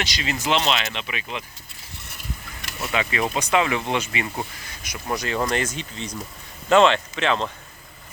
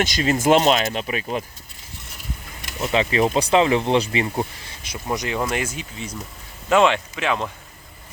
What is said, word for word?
Чи він зламає, наприклад. Отак його поставлю в ложбинку, щоб може його на ізгиб візьме. Давай, прямо.